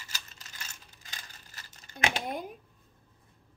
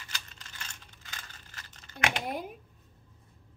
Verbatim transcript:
And then